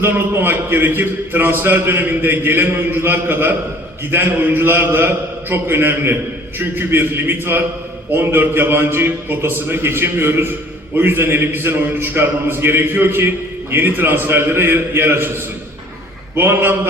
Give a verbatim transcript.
Unutmamak gerekir, transfer döneminde gelen oyuncular kadar giden oyuncular da çok önemli. Çünkü bir limit var, on dört yabancı kotasını geçemiyoruz. O yüzden elimizden oyuncu çıkarmamız gerekiyor ki yeni transferlere yer açılsın. Bu anlamda